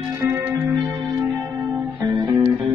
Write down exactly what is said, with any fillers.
(no speech)